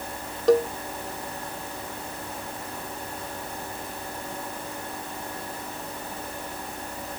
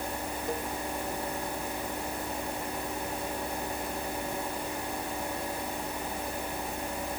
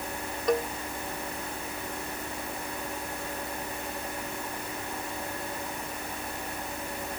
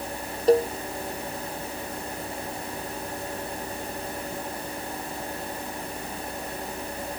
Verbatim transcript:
(no speech)